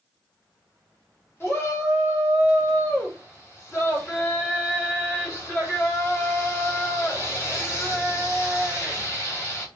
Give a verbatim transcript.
Woo! Selfie sugar!